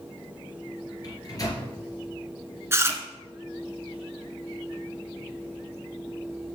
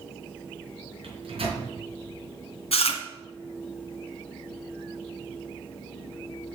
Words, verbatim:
(no speech)